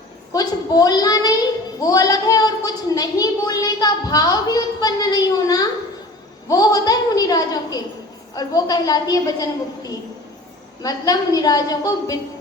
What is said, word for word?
कुछ बोलना नहीं वो अलग है, और कुछ नहीं बोलने का भाव भी उत्पन्न नहीं होना वो होता है मुनिराजों के, और वो कहलाती है वचन मुक्ति। मतलब मुनिराजों को